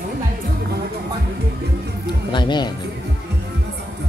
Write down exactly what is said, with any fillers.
นายแม่